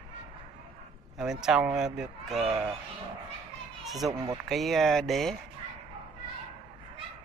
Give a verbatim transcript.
Ở bên trong được uh, sử dụng một cái đế